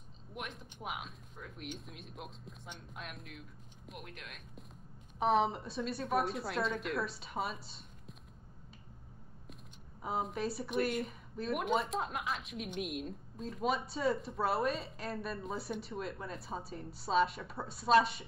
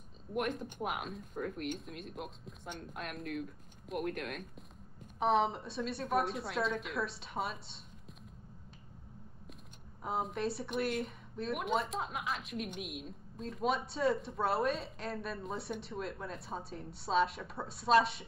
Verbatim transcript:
what is the plan for if we use the music box? Because I'm I am noob. What are we doing? Um, so music box would start a do? cursed hunt. Um, basically, Which, we would what want. What does that actually mean? We'd want to throw it and then listen to it when it's hunting slash appro slash